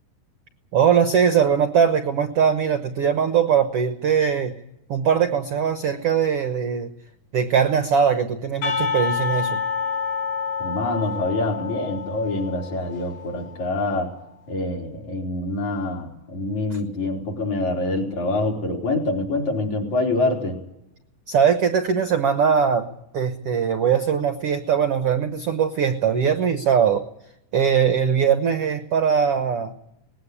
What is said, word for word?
Hola César, buenas tardes, ¿cómo estás? Mira, te estoy llamando para pedirte un par de consejos acerca de, de, de carne asada, que tú tienes mucha experiencia en eso. Hermano Fabián, bien, todo bien, gracias a Dios. Por acá, eh, en una, un mini tiempo que me agarré del trabajo, pero cuéntame, cuéntame, ¿en qué puedo ayudarte? Sabes que este fin de semana este, voy a hacer una fiesta, bueno, realmente son dos fiestas, viernes y sábado. Eh, el viernes es para